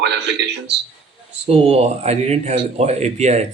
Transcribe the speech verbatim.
mobile applications? So I didn't have A P I